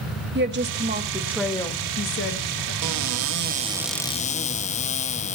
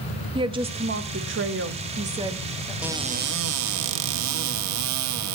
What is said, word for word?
He had just come off the trail, he said.